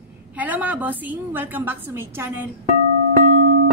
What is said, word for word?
Hello mga bossing! Welcome back sa my channel.